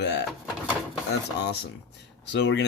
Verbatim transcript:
that. That's awesome. So we're gonna